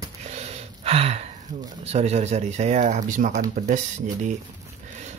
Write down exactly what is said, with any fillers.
sorry sorry sorry saya habis makan pedas jadi